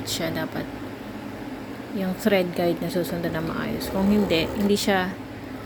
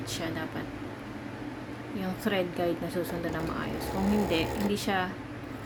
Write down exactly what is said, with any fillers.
siya dapat yung thread guide na susundan na maayos. Kung hindi, hindi siya